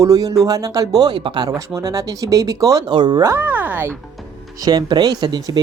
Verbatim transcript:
Pulo yung luha ng kalbo, ipakarwash muna natin si baby con. Alright! Syempre, isa din si baby